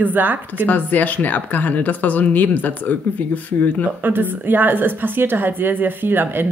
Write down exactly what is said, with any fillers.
gesagt. Das gen- war sehr schnell abgehandelt. Das war so ein Nebensatz irgendwie gefühlt. Ne? Und es, ja, es, es passierte halt sehr, sehr viel am Ende